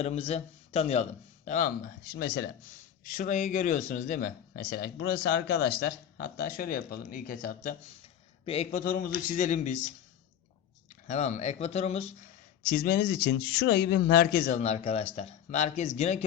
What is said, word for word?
Arkadaşlarımızı tanıyalım. Tamam mı? Şimdi mesela şurayı görüyorsunuz değil mi? Mesela burası arkadaşlar. Hatta şöyle yapalım ilk etapta. Bir ekvatorumuzu çizelim biz. Tamam mı? Ekvatorumuz çizmeniz için şurayı bir merkez alın arkadaşlar. Merkez yine